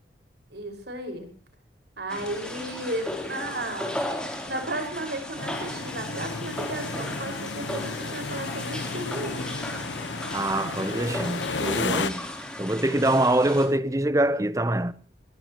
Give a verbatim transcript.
Isso aí. Aí, na, na próxima vez que eu assistir, na próxima criação, eu vou assistir. Ah, pode deixar. Eu vou ter que dar uma aula e eu vou ter que desligar aqui, tá, Maia?